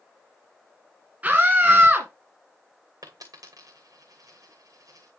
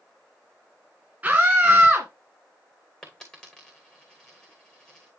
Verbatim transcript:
(no speech)